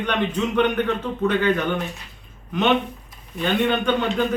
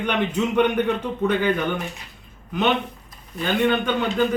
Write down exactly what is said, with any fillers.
आम्ही जून पर्यंत करतो, पुढे काही झालं नाही. मग यांनी नंतर मध्यंतरी